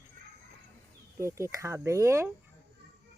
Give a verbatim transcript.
কে কে খাবে?